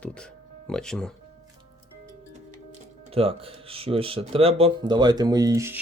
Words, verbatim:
Тут бачимо. Так, що ще треба? Давайте ми її